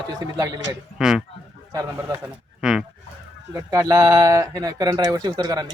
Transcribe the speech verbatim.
सीमित लागलेली गाडी चार नंबर तासानं गट काढला हे ना करण ड्रायव्हर शिवतरकरांनी